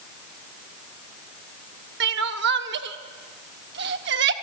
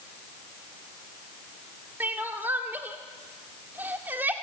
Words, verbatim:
They don't love me. They